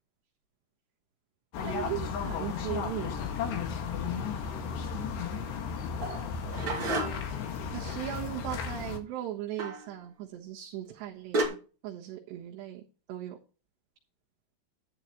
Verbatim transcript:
是要用到在肉类上，或者是蔬菜类，或者是鱼类都有。